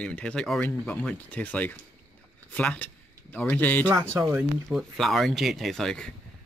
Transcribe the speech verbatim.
even taste like orange, but much it tastes like flat orange. Flat orange, but flat orange it tastes like.